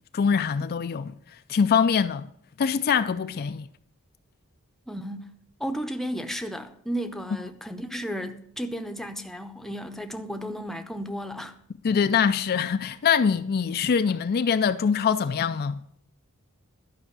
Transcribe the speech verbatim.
中日韩的都有，挺方便的，但是价格不便宜。嗯，欧洲这边也是的，那个肯定是这边的价钱要在中国都能买更多了。对对，那是。那你你是你们那边的中超怎么样呢？